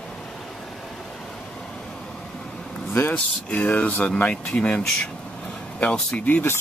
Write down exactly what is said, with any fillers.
This is a nineteen inch L C D display.